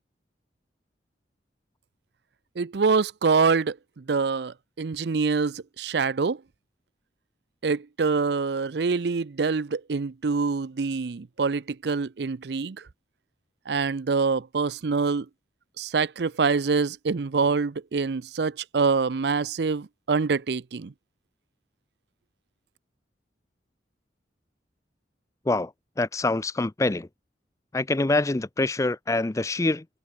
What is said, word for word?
It was called The Engineer's Shadow. It uh, really delved into the political intrigue and the personal sacrifices involved in such a massive undertaking. Wow, that sounds compelling. I can imagine the pressure and the sheer